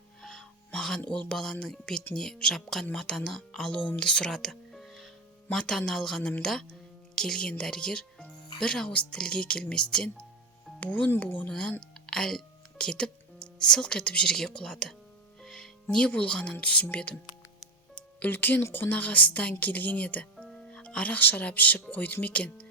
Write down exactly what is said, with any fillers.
Маған ол баланың бетіне жапқан матаны алуымды сұрады. Матаны алғанымда келген дәрігер бір ауыз тілге келместен буын-буынынан әл кетіп, сылқ етіп жерге құлады. Не болғанын түсінбедім. Үлкен қонақасыдан келген еді. Арақ шарап ішіп қойды ма екен,